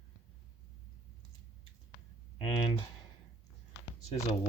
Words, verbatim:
And this is a